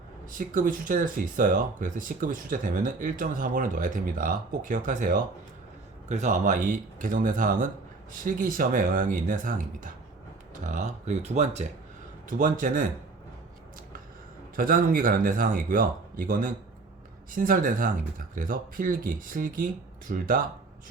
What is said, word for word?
C급이 출제될 수 있어요. 그래서 C급이 출제되면 일 점 삼오를 넣어야 됩니다. 꼭 기억하세요. 그래서 아마 이 개정된 사항은 실기시험에 영향이 있는 사항입니다. 자, 그리고 두 번째. 두 번째는 저장용기 관련된 사항이고요. 이거는 신설된 사항입니다. 그래서 필기, 실기 둘 다